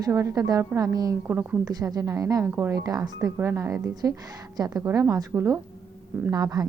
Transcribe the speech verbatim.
সরিষা বাটাটা দেওয়ার পর আমি কোনো খুন্তি সাহায্যে নাড়ি না, আমি কড়াইটা আস্তে করে নাড়িয়ে দিচ্ছি যাতে করে মাছগুলো না ভাঙে।